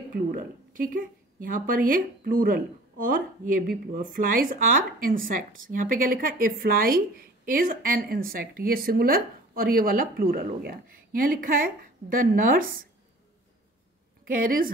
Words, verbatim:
Plural, ठीक है, यहाँ पर ये प्लूरल और ये भी प्लूरल। फ्लाइज आर इंसेक्ट्स, यहाँ पे क्या लिखा है, ए फ्लाई इज एन इंसेक्ट, ये सिंगुलर और ये वाला प्लूरल हो गया। यहाँ लिखा है द नर्स कैरीज